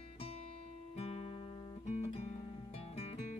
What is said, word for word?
(no speech)